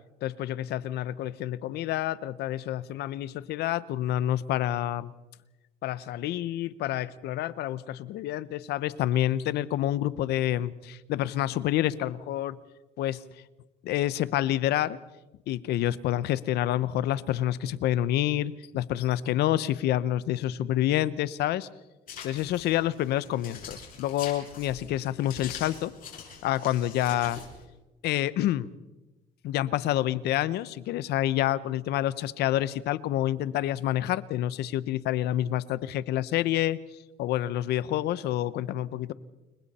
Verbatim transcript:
Entonces, pues yo que sé, hacer una recolección de comida, tratar eso de hacer una mini sociedad, turnarnos para, para salir, para explorar, para buscar supervivientes, ¿sabes? También tener como un grupo de, de personas superiores que a lo mejor pues eh, sepan liderar y que ellos puedan gestionar a lo mejor las personas que se pueden unir, las personas que no, si fiarnos de esos supervivientes, ¿sabes? Entonces esos serían los primeros comienzos. Luego, mira, si quieres hacemos el salto a cuando ya... Eh, ya han pasado veinte años, si quieres ahí ya con el tema de los chasqueadores y tal, ¿cómo intentarías manejarte? No sé si utilizaría la misma estrategia que la serie o bueno, en los videojuegos, o cuéntame un poquito.